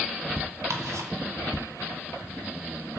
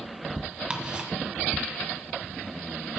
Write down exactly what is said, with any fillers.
(no speech)